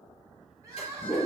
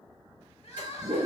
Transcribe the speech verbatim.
(no speech)